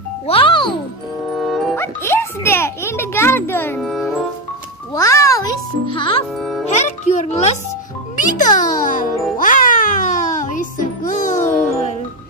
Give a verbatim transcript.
Wow! What is that in the garden? Wow, it's half Hercules beetle. Wow, it's so good.